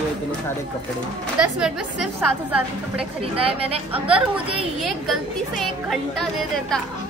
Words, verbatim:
इतने सारे कपड़े दस मिनट में सिर्फ सात हजार के कपड़े खरीदा है मैंने। अगर मुझे ये गलती से एक घंटा दे देता